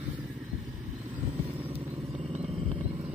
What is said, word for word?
(no speech)